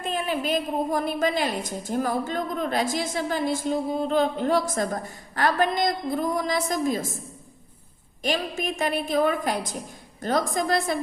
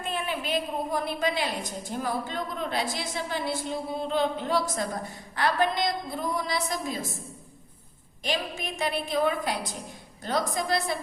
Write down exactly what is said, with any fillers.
અને બે ગૃહોની બનેલી છે, જેમાં ઉપલું ગૃહ રાજ્યસભા, નીચલું ગૃહ લોકસભા. આ બંને ગૃહોના સભ્યો એમપી તરીકે ઓળખાય છે. લોકસભા સભ્ય